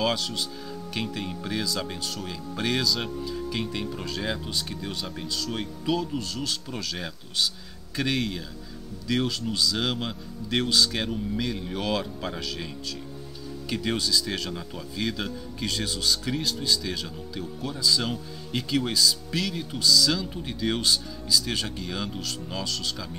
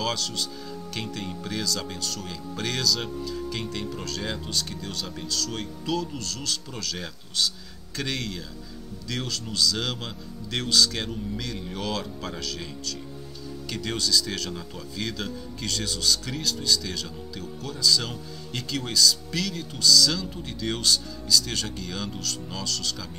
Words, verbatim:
negócios, quem tem empresa, abençoe a empresa, quem tem projetos, que Deus abençoe todos os projetos. Creia, Deus nos ama, Deus quer o melhor para a gente. Que Deus esteja na tua vida, que Jesus Cristo esteja no teu coração e que o Espírito Santo de Deus esteja guiando os nossos caminhos.